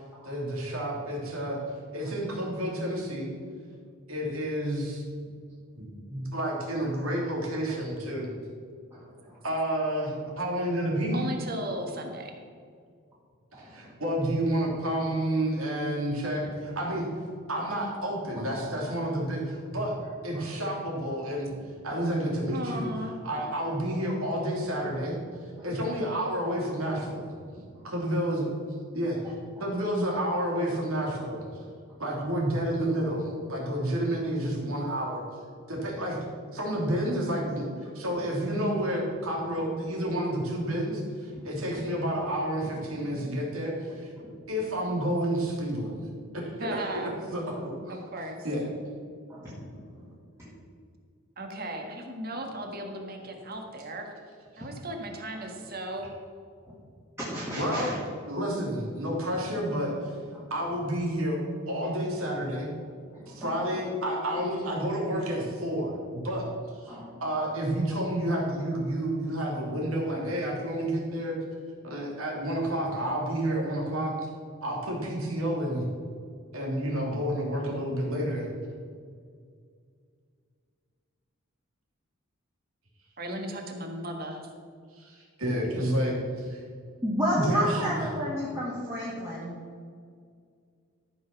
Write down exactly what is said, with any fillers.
The, the shop, it's uh, it's in Cookeville, Tennessee. It is like in a great location too. Uh, how long is it gonna be? Only till Sunday. Well, do you want to come and check? I mean, I'm not open. That's that's one of the big, but it's shoppable, and at least I get to meet uh-huh. you. I I'll be here all day Saturday. It's only an hour away from Nashville. Cookeville is yeah. Cookeville is an hour away from Nashville. Like we're dead in the middle. Like legitimately, it's just one hour. Dep- like from the bins, it's like so. If you know where Cockrell, either one of the two bins, it takes me about an hour and fifteen minutes to get there. If I'm going speed limit. so, of course. Yeah. Okay, I don't know if I'll be able to make it out there. I always feel like my time is so. Well, listen, no pressure, but I will be here all day Saturday. Friday, I I, only, I go to work at four. But uh, if you told me you have you you you have a window like, hey, I can only get there uh, at one o'clock. I'll be here at one o'clock. I'll put P T O in, and you know, go into work a little bit later. All right, let me talk to my mother. Yeah, just like. Well, how's that from Franklin?